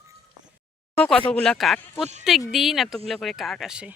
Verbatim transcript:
কতগুলা কাক, প্রত্যেক দিন এতগুলো করে কাক আসে।